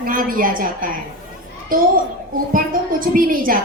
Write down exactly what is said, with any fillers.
ना दिया जाता है तो ऊपर तो कुछ भी नहीं जाता।